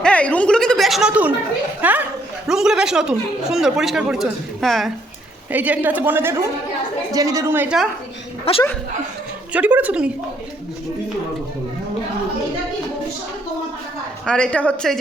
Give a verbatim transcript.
এই রুমগুলো কিন্তু বেশ নতুন, হ্যাঁ রুমগুলো বেশ নতুন, সুন্দর পরিষ্কার পরিচ্ছন্ন। হ্যাঁ এই যে একটা আছে বোনেদের রুম, জেনিদের রুম এটা। আসো, চটি পড়েছো তুমি। আর এটা হচ্ছে